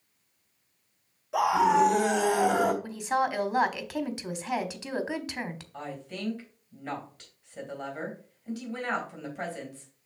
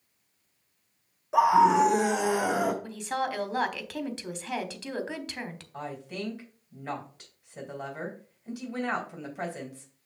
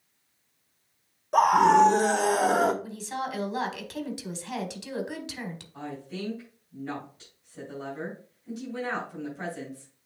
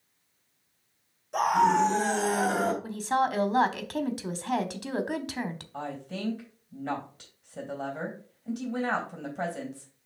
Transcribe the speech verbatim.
When he saw ill luck, it came into his head to do a good turn. "I think not," said the lover, and he went out from the presence.